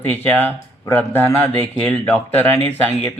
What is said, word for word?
वस्तीच्या वृद्धांना देखील डॉक्टरांनी सांगितले